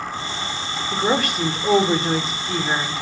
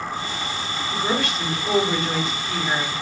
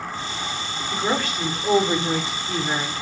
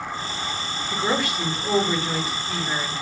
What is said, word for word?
The Grosch suit overjoyed T. Hearn.